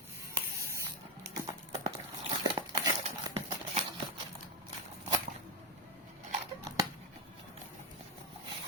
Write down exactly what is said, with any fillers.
(no speech)